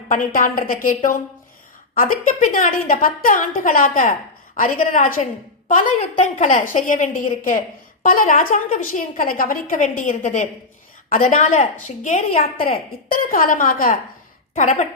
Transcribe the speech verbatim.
பண்ணிட்டான்றதை கேட்டோம். அதுக்கு பின்னாடி இந்த பத்து ஆண்டுகளாக ஹரிகரராஜன் பல யுத்தங்களை செய்ய வேண்டியிருக்கு, பல ராஜாங்க விஷயங்களை கவனிக்க வேண்டி இருந்தது. அதனால சிங்கேரி யாத்திரை இத்தனை காலமாக தடப்பட்டு